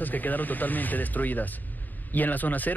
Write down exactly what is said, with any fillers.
que quedaron totalmente destruidas. Y en la zona cero